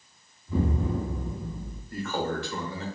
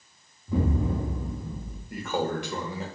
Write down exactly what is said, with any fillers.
You called her to him, innit?